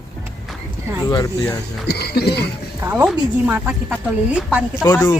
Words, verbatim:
Nah, luar biasa. Kalau biji mata kita kelilipan, kita Waduh.